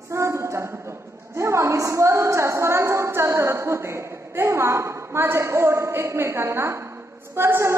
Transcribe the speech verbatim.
सहज उच्चार होतो. जेव्हा मी स्वर उच्चार स्वरांचा उच्चार करत होते तेव्हा माझे ओठ एकमेकांना स्पर्श